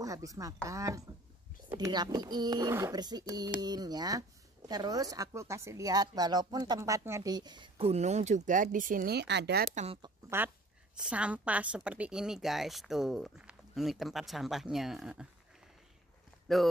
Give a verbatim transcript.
habis makan dirapiin, dibersihin ya. Terus aku kasih lihat, walaupun tempatnya di gunung juga, di sini ada tempat sampah seperti ini guys, tuh. Ini tempat sampahnya. Tuh.